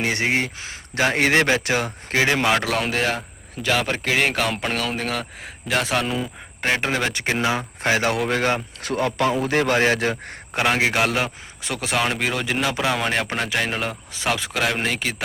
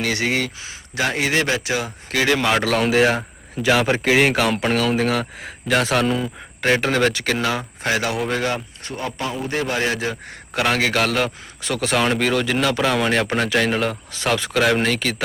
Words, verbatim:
ਨਹੀਂ ਸੀਗੀ ਜਾਂ ਇਹਦੇ ਵਿੱਚ ਕਿਹੜੇ ਮਾਡਲ ਆਉਂਦੇ ਆ ਜਾਂ ਫਿਰ ਕਿਹੜੀਆਂ ਕੰਪਨੀਆਂ ਆਉਂਦੀਆਂ ਜਾਂ ਸਾਨੂੰ ਟਰੈਕਟਰ ਦੇ ਵਿੱਚ ਕਿੰਨਾ ਫਾਇਦਾ ਹੋਵੇਗਾ। ਸੋ ਆਪਾਂ ਉਹਦੇ ਬਾਰੇ ਅੱਜ ਕਰਾਂਗੇ ਗੱਲ। ਸੋ ਕਿਸਾਨ ਵੀਰੋ, ਜਿਨ੍ਹਾਂ ਭਰਾਵਾਂ ਨੇ ਆਪਣਾ ਚੈਨਲ ਸਬਸਕ੍ਰਾਈਬ ਨਹੀਂ ਕੀਤਾ